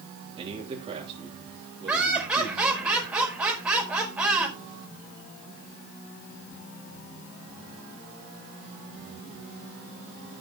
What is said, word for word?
any of the craftsmen would